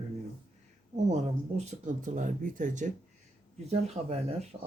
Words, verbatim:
görünüyor. Umarım bu sıkıntılar bitecek. Güzel haberler